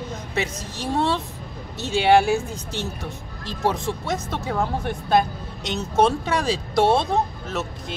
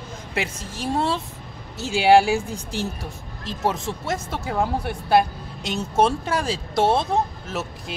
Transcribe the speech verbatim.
perseguimos ideales distintos y por supuesto que vamos a estar en contra de todo lo que